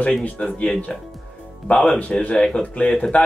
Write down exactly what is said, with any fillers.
niż te zdjęcia. Bałem się, że jak odkleję te